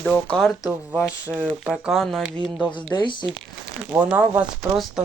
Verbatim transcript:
відеокарту в ваш ПК на Windows десять, вона у вас просто